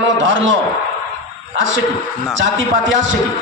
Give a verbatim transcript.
ধর্ম আসছে কি, জাতি পাতি আসছে কি?